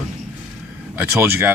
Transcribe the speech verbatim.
I told you guys